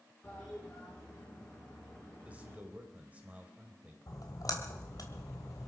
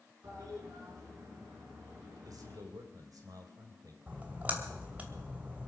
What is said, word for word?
The single workman smiled frankly.